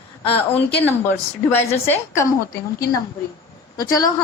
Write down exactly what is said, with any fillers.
आ, उनके numbers divisor से कम होते हैं, उनकी नंबरिंग। तो चलो हम